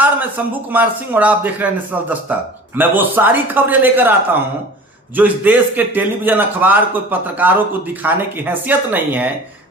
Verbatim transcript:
मैं शंभू कुमार सिंह और आप देख रहे हैं नेशनल दस्तक। मैं वो सारी खबरें लेकर आता हूं जो इस देश के टेलीविजन अखबार को पत्रकारों को दिखाने की हैसियत नहीं है,